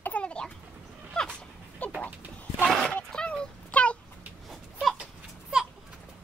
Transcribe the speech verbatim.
It's in the video. Catch. Good boy. Now we're going to give it to Callie. Callie. Sit. Sit.